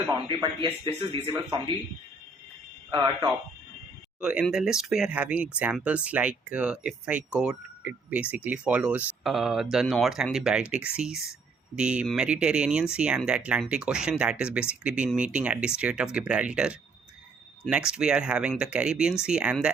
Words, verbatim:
boundary, but yes, this is visible from the uh, top. So in the list we are having examples like uh, if I quote, it basically follows uh, the North and the Baltic Seas, the Mediterranean Sea and the Atlantic Ocean, that is basically been meeting at the Strait of Gibraltar. Next we are having the Caribbean Sea and the